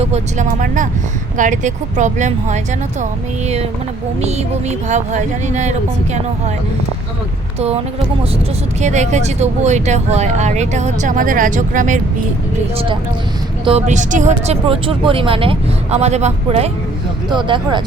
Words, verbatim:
করছিলাম। আমার না গাড়িতে খুব প্রবলেম হয় জানো তো, আমি মানে বমি বমি ভাব হয়, জানি না এরকম কেন হয়। তো অনেক রকম ওষুধ টষুধ খেয়ে দেখেছি তবুও এটা হয়। আর এটা হচ্ছে আমাদের রাজগ্রামের ব্রিজটা, তো বৃষ্টি হচ্ছে প্রচুর পরিমাণে আমাদের বাঁকুড়ায়। তো দেখো